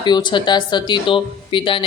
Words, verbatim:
આપ્યો છતાં સતી તો પિતાને